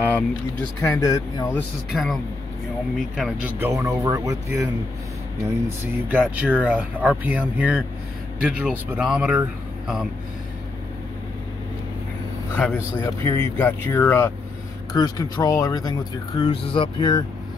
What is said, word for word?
Um, you just kind of, you know, this is kind of, you know, me kind of just going over it with you, and you know, you can see you've got your uh, R P M here, digital speedometer. Um, obviously up here you've got your uh, cruise control. Everything with your cruise is up here.